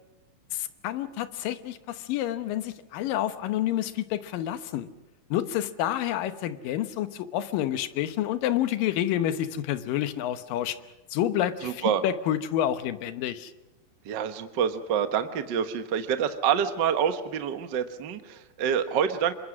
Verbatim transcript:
Es kann tatsächlich passieren, wenn sich alle auf anonymes Feedback verlassen. Nutze es daher als Ergänzung zu offenen Gesprächen und ermutige regelmäßig zum persönlichen Austausch. So bleibt die Super. Feedback-Kultur auch lebendig. Ja, super, super. Danke dir auf jeden Fall. Ich werde das alles mal ausprobieren und umsetzen. Äh, heute dank